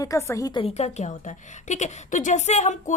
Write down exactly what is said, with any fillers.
का सही तरीका क्या होता है। ठीक है, तो जैसे हम